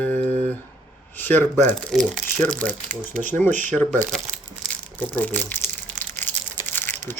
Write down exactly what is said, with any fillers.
Е, щербет. О, щербет. Ось, почнемо з щербета. Попробуємо. Включу.